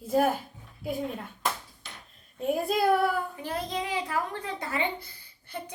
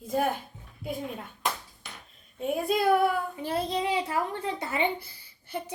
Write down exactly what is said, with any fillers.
이제 끝입니다. 안녕히 계세요. 안녕히 계세요. 다음부터 다른